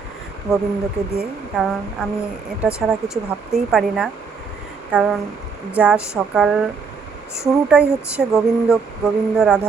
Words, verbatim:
গোবিন্দকে দিয়ে, কারণ আমি এটা ছাড়া কিছু ভাবতেই পারি না। কারণ যার সকাল শুরুটাই হচ্ছে গোবিন্দ গোবিন্দ রাধা